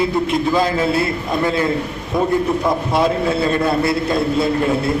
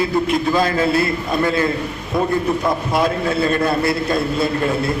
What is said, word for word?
ಇದು ಕಿದ್ವಾಯ್ನಲ್ಲಿ, ಆಮೇಲೆ ಹೋಗಿದ್ದು ಫಾರಿನ್ ಅಲ್ಲಿ ಅಮೆರಿಕ ಇಂಗ್ಲೆಂಡ್ಗಳಲ್ಲಿ